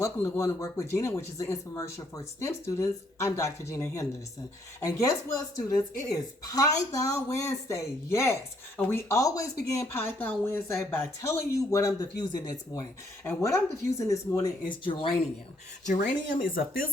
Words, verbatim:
Welcome to Going to Work with Gina, which is an infomercial for STEM students. I'm Doctor Gina Henderson. And guess what, students? It is Python Wednesday. Yes. And we always begin Python Wednesday by telling you what I'm diffusing this morning. And what I'm diffusing this morning is geranium. Geranium is a physical